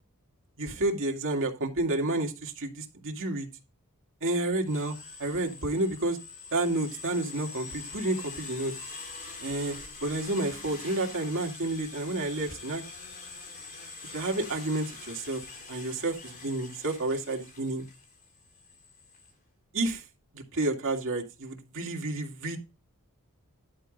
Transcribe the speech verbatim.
You failed the exam, you're complaining that the man is too strict. This, did you read? Eh, I read now. I read, but you know, because that note, that note is not complete. Who didn't complete the note? Eh, but it's not my fault. You know that time the man came late and when I left, you know, if you're having arguments with yourself and yourself is winning, self-aware side is winning, if you play your cards right, you would really, really, really